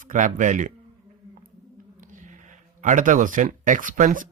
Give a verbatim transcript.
Scrap value. അടുത്ത question, expense